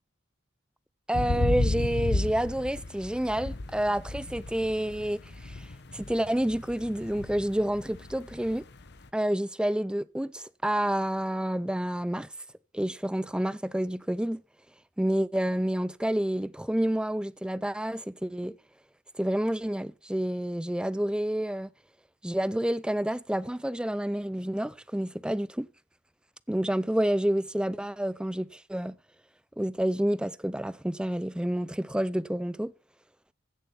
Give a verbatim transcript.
Euh, j'ai, j'ai adoré, c'était génial. Euh, après, c'était, c'était l'année du Covid, donc euh, j'ai dû rentrer plus tôt que prévu. Euh, j'y suis allée de août à ben, mars, et je suis rentrée en mars à cause du Covid. Mais, euh, mais en tout cas, les, les premiers mois où j'étais là-bas, c'était, c'était vraiment génial. J'ai, j'ai adoré, euh, j'ai adoré le Canada. C'était la première fois que j'allais en Amérique du Nord, je connaissais pas du tout. Donc j'ai un peu voyagé aussi là-bas euh, quand j'ai pu euh, aux États-Unis parce que bah, la frontière, elle est vraiment très proche de Toronto.